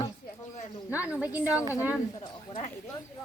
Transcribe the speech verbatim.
เนาะหนูไปกินดองกับงาม